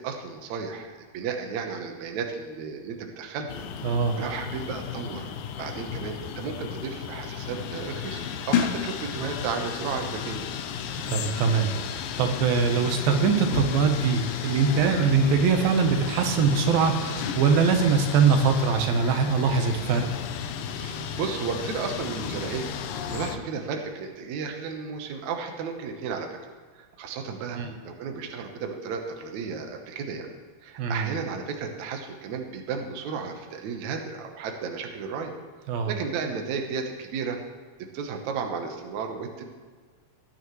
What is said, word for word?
أصلًا نصايح بناءً يعني على البيانات ال اللي أنت بتدخّلها، ولو آه. حبيت بقى تطوّر بعدين كمان أنت ممكن تضيف حساسات رخيصة أو حتى تشوف فيديوهات عن الزراعة الذكية. طب تمام. طب لو استخدمت التطبيقات دي الإنتا الإنتاجية فعلًا بتتحسن بسرعة والّا لازم أستنى فترة عشان ألاح ألاحظ الفرق؟ بُص، هو كتير أصلًا من المزارعين بيلاحظوا كده فرق في الإنتاجية خلال موسم أو حتى ممكن اتنين على فكرة، خاصةً بقى إمم. لو كانوا بيشتغلوا كده بالطريقة التقليدية قبل كده يعني. إمم. أحيانًا على فكرة التحسّن كمان بيبان بسرعة في تقليل الهدر أو حتى مشاكل الري، لكن آه. بقى النتايج ديّة الكبيرة دي بتظهر طبعًا مع الاستمرار والت